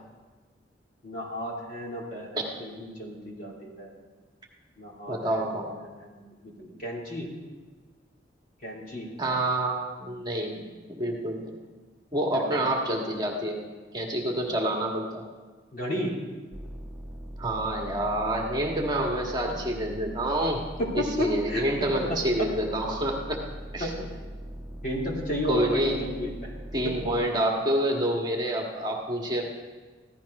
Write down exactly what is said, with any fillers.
न हाथ है न पैर है फिर भी चलती जाती है। न हाथ बताओ कौन? कैंची। कैंची आ, नहीं बिल्कुल नहीं, वो अपने आप चलती जाती है, कैंची को तो चलाना पड़ता है। घड़ी। हाँ यार, हिंट मैं हमेशा अच्छी दे देता हूँ, इसलिए हिंट मैं अच्छी दे देता हूँ। हिंट तो चाहिए। कोई नहीं, तीन पॉइंट आपके हुए, दो मेरे। अब आप पूछिए।